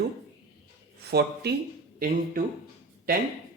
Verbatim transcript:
forty into ten